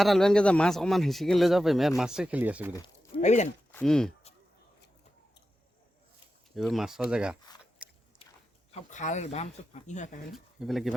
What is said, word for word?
এটা লৈ আনকে যা মাছ অকণমান হিচিকে লৈ যাব পাৰিম ইয়াত মাছে খেলি আছে গোটেই পাৰিবি জানো এইবোৰ মাছৰ জেগা সব খাল বাম সব ফাঁকি হৈ আছে এইবিলাক কিবা